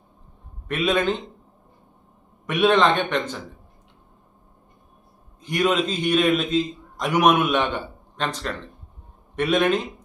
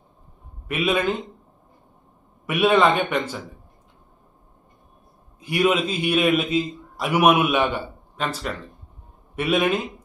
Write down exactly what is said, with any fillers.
పిల్లలని పిల్లలలాగే పెంచండి. హీరోలకి హీరోయిన్లకి అభిమానుల్లాగా పెంచకండి. పిల్లలని